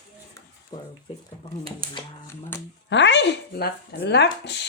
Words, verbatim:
Perfect ka bang malalaman? Ay! Luck. Luck.